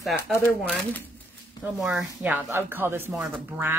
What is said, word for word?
That other one, a little more, yeah, I would call this more of a brown.